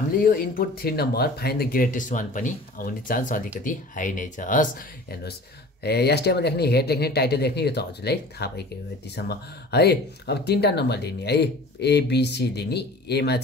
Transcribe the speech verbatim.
हामीले यो input three number find the greatest one पनि आउने चान्स अलिकति हाई नै छ। हस् हेर्नुहोस् एसटिएममा लेख्ने हेड लेख्ने टाइटल लेख्ने यो त हजुरलाई थाहा भएकै हो यतिसम्म है। अब तीनटा नम्बर लिने है एबिसी लिने एमा